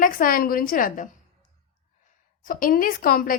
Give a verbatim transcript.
complex ion గురించి రాద్దాం. So in this complex